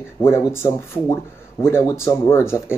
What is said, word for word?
whether with some food, whether with some words of